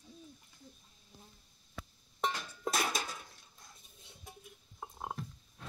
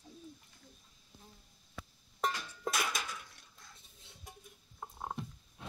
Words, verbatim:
(no speech)